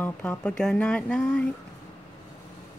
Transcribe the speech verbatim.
Oh, Papa, good night night.